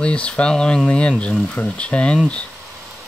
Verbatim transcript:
Police following the engine for a change.